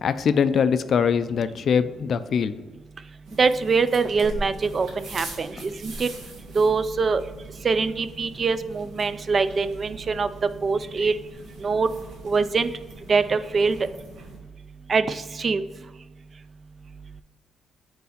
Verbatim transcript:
accidental discoveries that shape the field. That's where the real magic often happens, isn't it? Those uh, serendipitous movements, like the invention of the post-it note, wasn't that a failed adhesive?